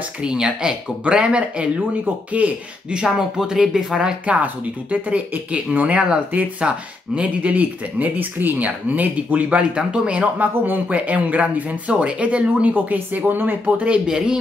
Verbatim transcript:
Skriniar. Ecco, Bremer è l'unico che, diciamo, potrebbe fare al caso di tutte e tre e che non è all'altezza né di De Ligt, né di Skriniar, né di Koulibaly tantomeno, ma comunque è un gran difensore ed è l'unico che secondo me potrebbe